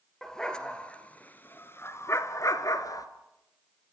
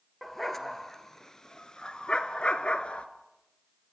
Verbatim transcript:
(no speech)